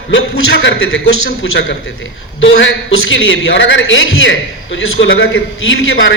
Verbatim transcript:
लोग पूछा करते थे, क्वेश्चन पूछा करते थे, दो है उसके लिए भी, और अगर एक ही है तो जिसको लगा कि तीन के बारे